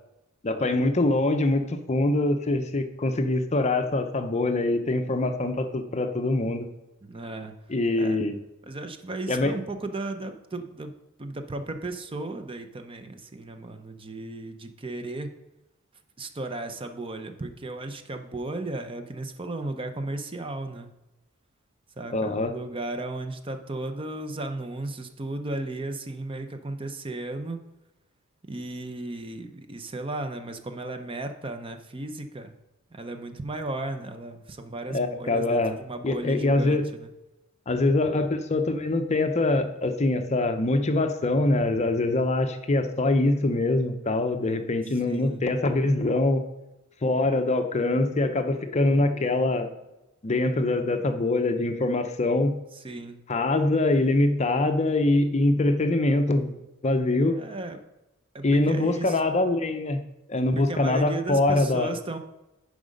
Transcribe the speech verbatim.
Dá para ir muito longe, muito fundo, se, se conseguir estourar essa, essa bolha e ter informação para tudo, para todo mundo. É, é. E, Mas eu acho que vai, e é isso vai um bem, pouco da, da, do- da, da própria pessoa daí também, assim, né, mano? De, de querer estourar essa bolha. Porque eu acho que a bolha é o que nem você falou, um lugar comercial, né? Saca? É um aham, lugar onde tá todos os anúncios, tudo ali, assim, meio que acontecendo. E, e sei lá, né? Mas como ela é meta, né? Física, ela é muito maior, né? Ela, são várias é, bolhas dentro de acaba. uma E, bolha e, e às gigante, vezes, né? às vezes a, a pessoa também não tem essa, assim, essa motivação, né? Às, às vezes ela acha que é só isso mesmo, tal. De repente não, não tem Sim, essa visão fora do alcance e acaba ficando naquela, dentro da- dessa bolha de informação sim. rasa, ilimitada e, e entretenimento vazio É, é e porque não é busca isso. nada além, né? É, não Porque a busca nada maioria das fora pessoas da. estão